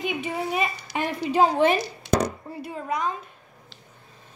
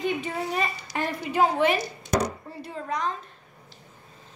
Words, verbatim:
Keep doing it, and if we don't win, we're gonna do a round